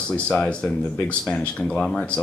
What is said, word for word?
sized than the big Spanish conglomerates.